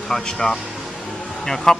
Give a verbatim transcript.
touched up. You know, a couple